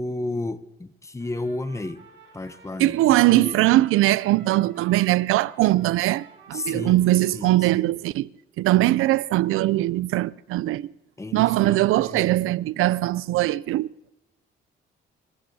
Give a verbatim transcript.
que eu amei, particularmente. Tipo Anne Frank, né, contando também, né, porque ela conta, né, a vida como foi se escondendo, assim, que também é interessante, eu li Anne Frank também. Nossa, mas eu gostei dessa indicação sua aí, viu?